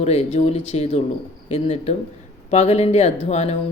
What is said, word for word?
കുറെ ജോലി ചെയ്തുള്ളൂ. എന്നിട്ടും പകലിൻ്റെ അധ്വാനവും